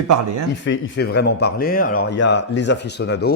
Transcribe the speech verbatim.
Parler, hein. il, fait, il fait vraiment parler. Alors, il y a les aficionados.